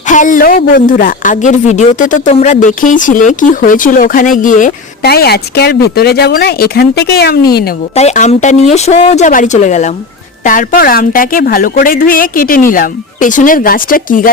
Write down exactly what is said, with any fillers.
Hello বন্ধুরা, আগের ভিডিওতে তো তোমরা দেখেই ছিলে কি হয়েছিল ওখানে গিয়ে, তাই আজকে আর ভেতরে যাব না, এখান থেকেই আম নিয়ে নেব। তাই আমটা নিয়ে সোজা বাড়ি চলে গেলাম। তারপর আমটাকে ভালো করে ধুয়ে কেটে নিলাম। পেছনের গাছটা কি গাছ